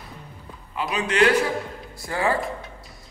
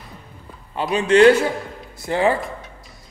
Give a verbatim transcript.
a bandeja, certo?